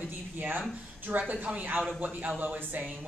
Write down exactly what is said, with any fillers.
the D P M directly coming out of what the L O is saying.